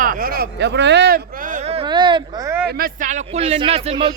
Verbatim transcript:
يا رب يا ابراهيم يا ابراهيم يمسي على كل الناس الموجودة.